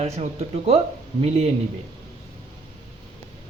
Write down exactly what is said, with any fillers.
উত্তরটুকু মিলিয়ে নিবে।